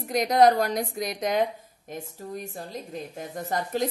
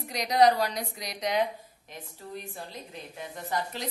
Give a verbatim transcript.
greater or one is greater? S two is only greater. The circle is